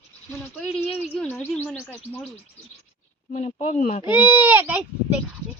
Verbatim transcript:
મને પડી એવી ગયું ને હજી મને કાંઈક મળું છે મને પગમાં કઈ એ ગાઈસ દેખા